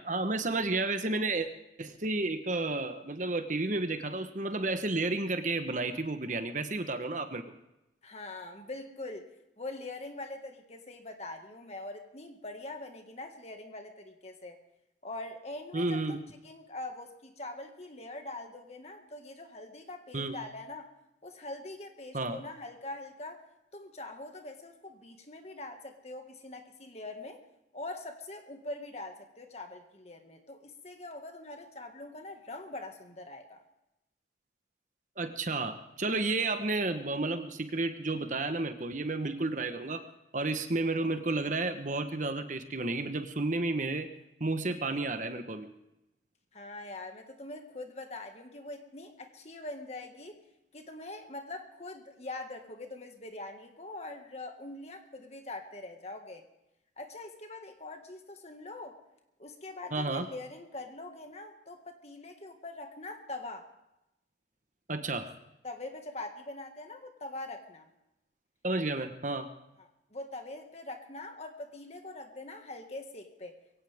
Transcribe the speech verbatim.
हाँ मैं समझ गया, वैसे मैंने ऐसे ही एक अ, मतलब टीवी में भी देखा था, उसमें मतलब ऐसे लेयरिंग करके बनाई थी वो बिरयानी, वैसे ही बता रहे हो ना आप मेरे को? हाँ बिल्कुल, वो लेयरिंग वाले तरीके से ही बता रही हूँ मैं, और इतनी बढ़िया बनेगी ना इस लेयरिंग वाले तरीके से। और एंड में जब तुम हम्म चिकन वो उसकी चावल की लेयर डाल दोगे ना, तो ये जो हल्दी का पेस्ट हम्म। डाला है ना, उस हल्दी के पेस्ट को ना हाँ हल्का हल्का, तुम चाहो तो वैसे उसको बीच में भी डाल सकते हो किसी ना किसी लेयर में, और सबसे ऊपर भी डाल सकते हो चावल की लेयर में। तो इससे क्या होगा, तुम्हारे चावलों का ना रंग बड़ा सुंदर आएगा। अच्छा, चलो ये आपने ब- मतलब सीक्रेट जो बताया ना मेरे को, ये मैं बिल्कुल ट्राई करूंगा। और इसमें मेरे को मेरे को लग रहा है बहुत ही ज़्यादा टेस्टी बनेगी, मतलब सुनने में ही मेरे मुंह से पानी आ रहा है मेरे को अभी। हाँ यार, मैं तो तुम्हें खुद बता रही हूँ कि वो इतनी अच्छी बन जाएगी कि तुम्हें मतलब खुद याद रखोगे तुम इस बिरयानी को, और उंगलियां खुद भी चाटते रह जाओगे। अच्छा, इसके बाद एक और चीज तो सुन लो। उसके बाद हाँ जब ये हाँ। लेयरिंग कर लोगे ना, तो पतीले के ऊपर रखना तवा। अच्छा, तवे पे चपाती बनाते हैं ना, वो तवा रखना। समझ गया मैं, हाँ। हाँ, वो तवे पे रखना और पतीले को रख देना हल्के सेक पे।